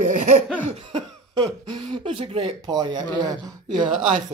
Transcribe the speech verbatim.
It's a great point, yeah, yeah, yeah, I think.